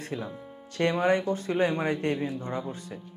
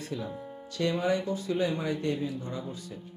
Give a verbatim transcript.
ছিলাম। সে এমআরআই করছিল, এমআরআইতে এই ভেন ধরা পড়ছে।